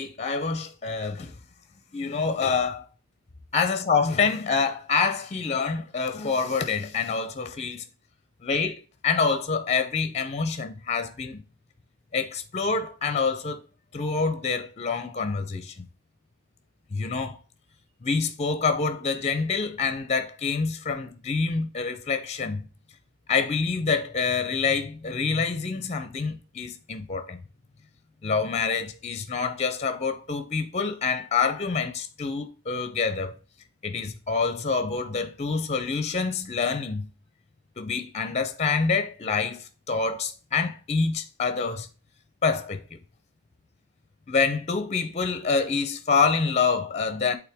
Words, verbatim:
I was, uh, you know, uh, as a soften, uh, as he learned, uh, forwarded and also feels weight, and also every emotion has been explored and also throughout their long conversation. You know, we spoke about the gentle and that came from dream reflection. I believe that uh, reali- realizing something is important. Love marriage is not just about two people and arguments together. It is also about the two solutions learning to be understanded life thoughts and each other's perspective. When two people uh, is fall in love, uh, then